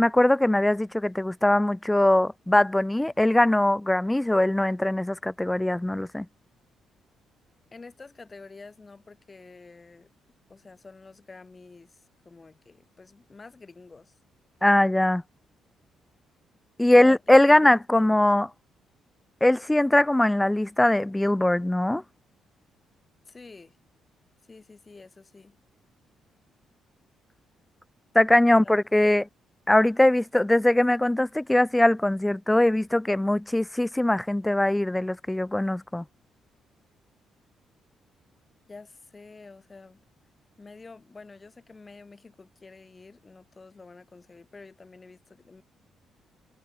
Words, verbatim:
Me acuerdo que me habías dicho que te gustaba mucho Bad Bunny. ¿Él ganó Grammys o él no entra en esas categorías? No lo sé. En estas categorías no, porque, o sea, son los Grammys como de que, pues, más gringos. Ah, ya. Y él, él gana como, él sí entra como en la lista de Billboard, ¿no? Sí, sí, sí, sí, eso sí. Está cañón porque ahorita he visto, desde que me contaste que ibas a ir al concierto, he visto que muchísima gente va a ir de los que yo conozco. Ya sé, o sea, medio, bueno, yo sé que medio México quiere ir, no todos lo van a conseguir, pero yo también he visto